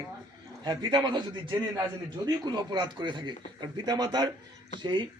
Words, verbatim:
হ্যাঁ, পিতামাতা যদি জেনে না জেনে যদি কোনো অপরাধ করে থাকে, কারণ পিতামাতার সেই